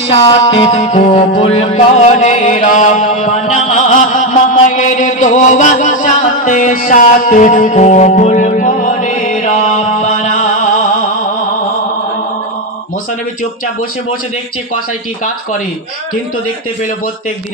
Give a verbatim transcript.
साथ कबूल करे रब्बाना माয়ের দোয়া সাথে সাথে কবুল করে রব্বানা। মুসা নবী চুপচাপ বসে বসে দেখছে কসাই কি কাজ করে, কিন্তু দেখতে পেল প্রত্যেক দিন